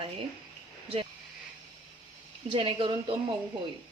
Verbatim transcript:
आहे जे जेणेकरून तो मऊ होईल.